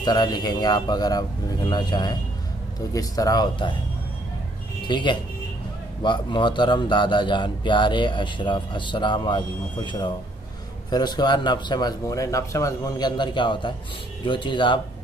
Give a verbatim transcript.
इस तरह लिखेंगे आप, अगर आप लिखना चाहें तो किस तरह होता है। ठीक है। मोहतरम दादा जान, प्यारे अशरफ, अस्सलाम वालेकुम, खुश रहो। फिर उसके बाद नफ्स मज़मून है। नफ्स मज़मून के अंदर क्या होता है, जो चीज़ आप